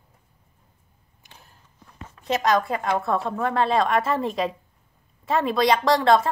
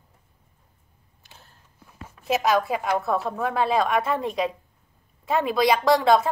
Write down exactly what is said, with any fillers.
แคปเอาแคปเอาขอคำนวณมาแล้วเอาทางนี้ก็ทางนี้บ่อยากเบิ่งดอก